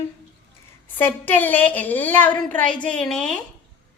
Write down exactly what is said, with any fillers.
സെറ്റല്ലേ? എല്ലാവരും ട്രൈ ചെയ്യണേ.